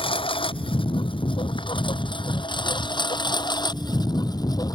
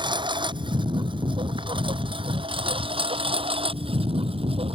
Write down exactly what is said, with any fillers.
(no speech)